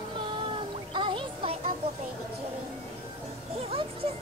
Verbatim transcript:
Oh, he's my uncle, baby kitty. He looks just